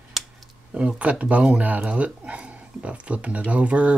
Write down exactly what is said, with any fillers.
We'll cut the bone out of it by flipping it over.